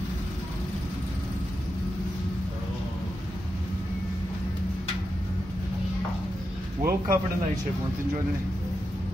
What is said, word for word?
We'll cover the night shift once. Enjoy the night.